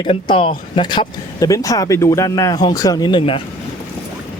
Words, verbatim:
กันต่อนะครับเดี๋ยวเบนพาไปดูด้านหน้าห้องเครื่องนิดหนึ่งนะ